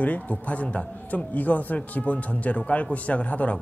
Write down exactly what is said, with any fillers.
이 높아진다. 좀 이것을 기본 전제로 깔고 시작을 하더라고요.